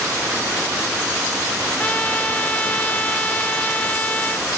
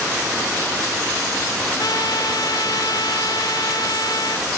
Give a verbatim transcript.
(no speech)